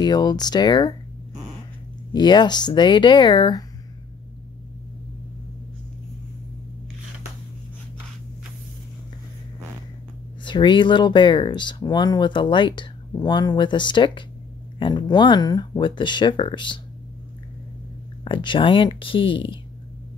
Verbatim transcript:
The old stare. Yes, they dare. Three little bears, one with a light, one with a stick, and one with the shivers. A giant key.